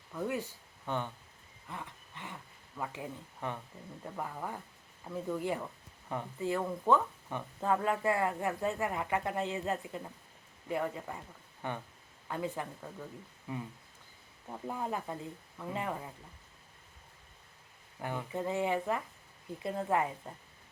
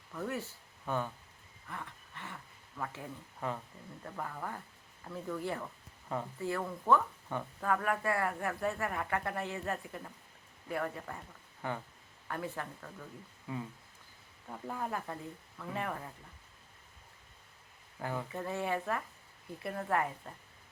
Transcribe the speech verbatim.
भाऊस हां हां हां मोठ्याने हां तर भावा आम्ही दोघी आहो हां तर येऊ नको हां तर आपला त्या घर जायचा राहता का नाही येत जाते का ना देवाच्या पायावर हां आम्ही सांगतो दोघी तर आपला आला खाली मग नाही वराटला इकडनं यायचा इकडनं जायचा